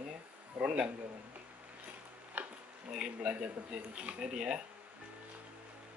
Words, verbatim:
rondang kawan. Lagi belajar berdiri juga dia.